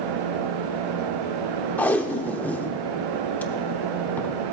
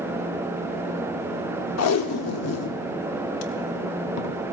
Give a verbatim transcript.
(no speech)